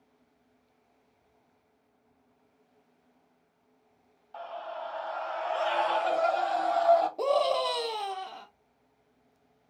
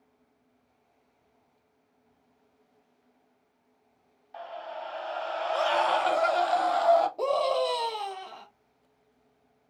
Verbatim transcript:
(no speech)